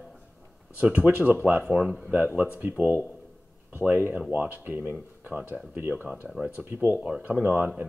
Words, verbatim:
So Twitch is a platform that lets people play and watch gaming content, video content, right? So people are coming on and